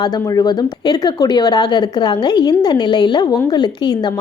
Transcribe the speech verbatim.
மாதம் முழுவதும் இருக்கக்கூடியவராக இருக்கிறாங்க. இந்த நிலையில உங்களுக்கு இந்த